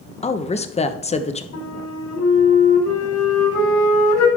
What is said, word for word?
I'll risk that, said the child.